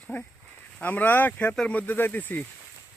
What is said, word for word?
আমরা ক্ষেতের মধ্যে যাইতেছি।